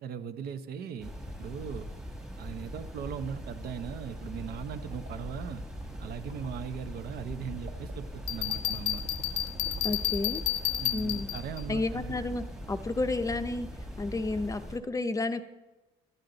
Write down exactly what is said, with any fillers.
సరే వదిలేసేయి. ఇప్పుడు ఆయనేదో ఫ్లోలో ఉన్నాడు పెద్దాయన. ఇప్పుడు మీ నాన్నంటే నువ్వు పడవా? అలాగే మీ మావయ్య గారు గూడా అది ఇది అని జెప్పేసి చెప్పించిందనమాట మా అమ్మ. ఓకే. హ్మ్. హ్మ్. సరే అమ్మా. ఏమన్నారు? అప్పుడు కూడా ఇలానే అంటే ఏంది అప్పుడు కూడా ఇలానే